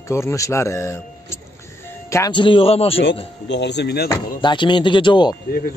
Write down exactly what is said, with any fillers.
Ko'rinishlari. Kamchilik yo'q mashina. Yo'q, xudo xolisa minadi xolos. Dokumentiga javob.